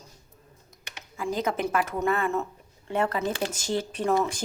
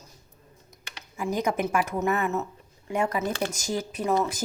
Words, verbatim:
อันนี้ก็เป็นปลาทูน่าเนาะแล้วกันนี้เป็นชีสพี่น้อง